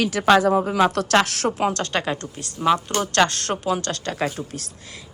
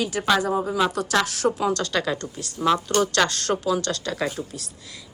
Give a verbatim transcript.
তিনটে পায়জামা হবে মাত্র চারশো পঞ্চাশ টাকায় টু পিস, মাত্র চারশো পঞ্চাশ টাকায় টু পিস।